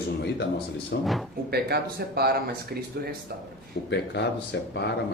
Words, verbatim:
Resumo aí da nossa lição. O pecado separa, mas Cristo restaura. O pecado separa,